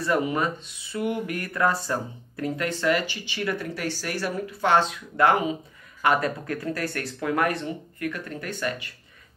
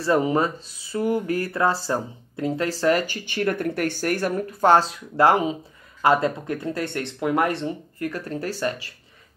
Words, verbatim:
uma subtração. trinta e sete tira trinta e seis, é muito fácil, dá um. Até porque trinta e seis põe mais um, fica trinta e sete.